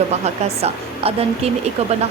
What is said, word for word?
bahagkasa adan kini ika ba